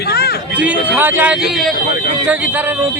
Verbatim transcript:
चीन खा जाएगी एक कुत्ते की तरह रोटी।